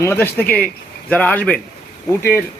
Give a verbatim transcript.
বাংলাদেশ থেকে যারা আসবেন উটের